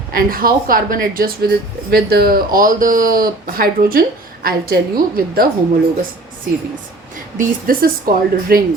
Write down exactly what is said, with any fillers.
And how carbon adjusts with it, with the, all the hydrogen, I'll tell you with the homologous series. These, this is called ring.